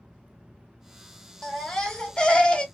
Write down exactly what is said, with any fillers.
(no speech)